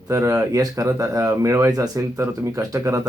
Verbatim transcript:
तर यश करत मिळवायचं असेल तर तुम्ही कष्ट करत